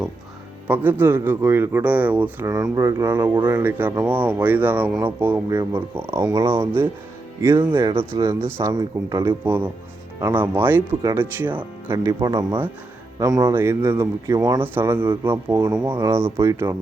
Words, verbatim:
பக்கத்தில் இருக்க கோயில் கூட ஒரு சில நண்பர்களால் உடல்நிலை காரணமாக வயதானவங்களாம் போக முடியாமல் இருக்கும். அவங்களாம் வந்து இருந்த இடத்துல இருந்து சாமி கும்பிட்டாலே போதும். ஆனால் வாய்ப்பு கிடைச்சியா கண்டிப்பாக நம்ம நம்மளால் எந்தெந்த முக்கியமான ஸ்தலங்களுக்கெலாம் போகணுமோ அங்கெல்லாம் அதை போயிட்டு வரணும்.